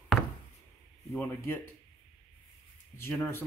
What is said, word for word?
You want to get generous